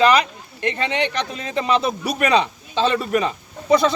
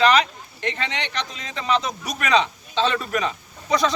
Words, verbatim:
এখানে কাতলিতে মাদক ঢুকবে না, তাহলে ঢুকবে না। প্রশাসন